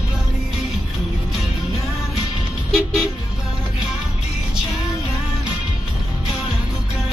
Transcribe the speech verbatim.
(no speech)